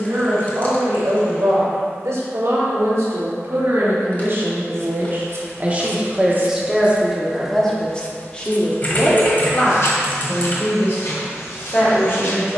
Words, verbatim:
Nurse already owed the bar. This prolonged windstorm put her in a condition in which, as she declared hysterically to her husband, she was dead flat when the previous sat where she